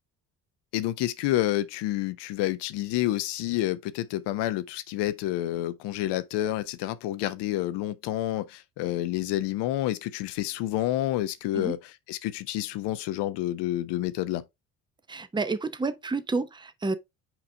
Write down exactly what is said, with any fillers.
Et donc est-ce que, heu, tu tu vas utiliser aussi, heu, peut-être pas mal tout ce qui va être, heu, congélateur et cetera pour garder, heu, longtemps, heu, les aliments? Est-ce que tu le fais souvent? Est-ce que, Mmh mh. heu, est-ce que tu utilises souvent ce genre de de de méthode-là? Bah, écoute, ouais, plutôt, heu